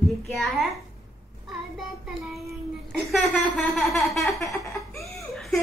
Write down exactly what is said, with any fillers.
ये क्या है? आधा तलाया